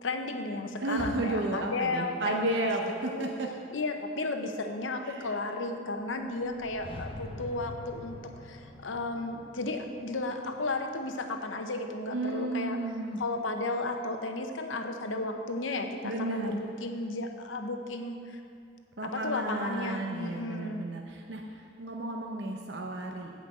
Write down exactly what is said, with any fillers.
trending nih yang sekarang ya, Waduh, apa nih? padel, tenis Padel. gitu. Iya, tapi lebih seringnya aku ke lari karena dia kayak nggak butuh waktu untuk, mmm, jadi di la aku lari tuh bisa kapan aja gitu, nggak perlu kayak Mmm. kalau padel atau tenis kan harus ada waktunya ya, kita kan ada Bener. booking ja eee, booking apa tuh lapangannya, Lapangan, iya bener mhm. bener. Nah, ngomong-ngomong nih soal lari